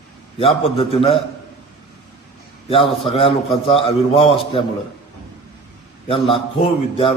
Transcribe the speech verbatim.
या पद्धतीनं या सगळ्या लोकांचा आविर्भाव असल्यामुळं या लाखो विद्यार्थी